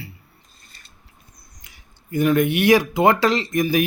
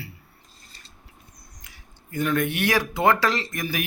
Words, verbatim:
இதனுடைய year total இந்த